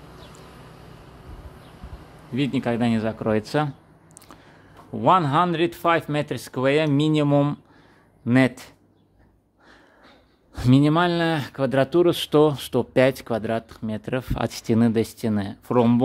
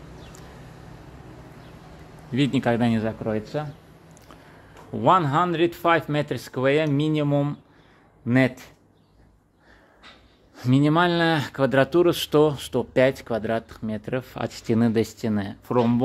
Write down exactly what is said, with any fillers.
Вид никогда не закроется. one hundred five метров square минимум net. Минимальная квадратура сто — сто пять квадратных метров от стены до стены. From